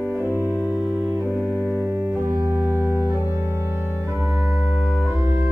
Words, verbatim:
(no speech)